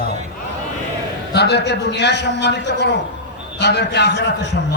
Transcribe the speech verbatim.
তাদেরকে দুনিয়ায় সম্মানিত করো, তাদেরকে আখিরাতে সম্মান